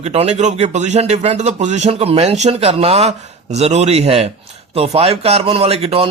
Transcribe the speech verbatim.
Ketonic group की position different है तो पोजीशन को मेंशन करना जरूरी है। तो फाइव कार्बन वाले कीटोन